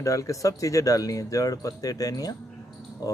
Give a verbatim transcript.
डाल के सब चीज़ें डालनी है, जड़, पत्ते, टहनियाँ